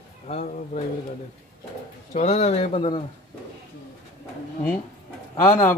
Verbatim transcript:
हाँ प्राइवेट गाड़ी चौदह ना वे पंद्रह हाँ ना